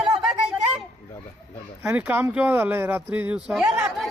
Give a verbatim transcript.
आणि काम केव्हा झालंय? रात्री दिवसा?